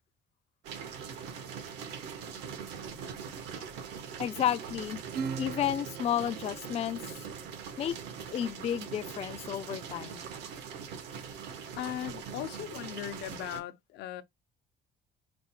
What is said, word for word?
Exactly. Even small adjustments make a big difference over time. I've also wondered about uh,